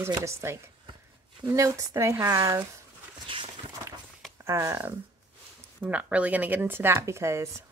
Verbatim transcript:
These are just like notes that I have. Um, I'm not really going to get into that because